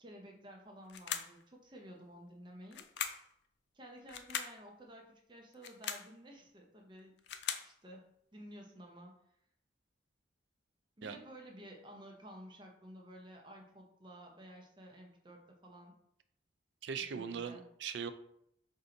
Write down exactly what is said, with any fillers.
kelebekler falan vardı. Çok seviyordum onu dinlemeyi. Kendi kendime yani o kadar küçük yaşta da derdim neyse tabii işte dinliyorsun ama. Bir Ya de böyle bir anı kalmış aklımda böyle iPod'la veya işte M P dörtte falan keşke bunların dinleyince. şey yok.